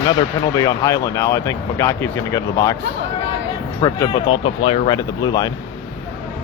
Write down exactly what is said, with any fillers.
Another penalty on Highland now. I think Magaki is going to go to the box. Tripped a Bethalto player right at the blue line.